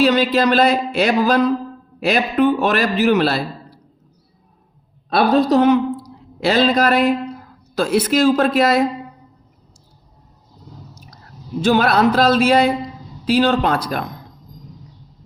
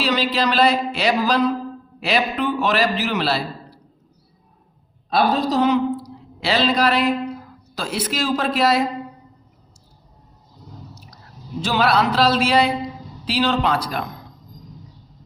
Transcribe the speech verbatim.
हमें क्या मिला है, एफ वन, एफ टू और एफ जीरो मिला है। अब दोस्तों हम एल निकाल रहे हैं तो इसके ऊपर क्या है, जो हमारा अंतराल दिया है तीन और पाँच का,